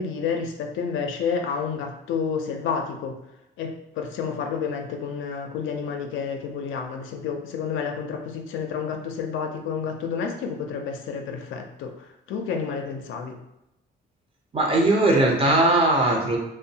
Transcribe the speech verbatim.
vive rispetto invece a un gatto selvatico e possiamo farlo ovviamente con, con gli animali che, che vogliamo. Ad esempio, secondo me la contrapposizione tra un gatto selvatico e un gatto domestico potrebbe essere perfetto. Tu che animale pensavi? Ma io in realtà te lo